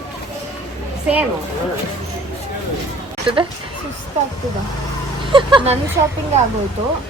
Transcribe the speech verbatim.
Same ಸುಸ್ತಾಗ್ತದೆ. ನನ್ನ shopping ಆಗೋಯ್ತು.